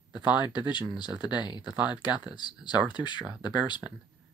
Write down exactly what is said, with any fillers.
The five divisions of the day, the five Gathas, Zarathustra, the Bearsman,